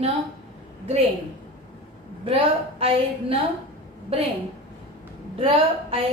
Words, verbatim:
न grain, br I n brain, dr I